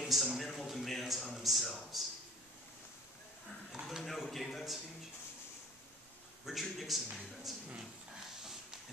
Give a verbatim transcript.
making some minimal demands on themselves. Anybody know who gave that speech? Richard Nixon gave that speech.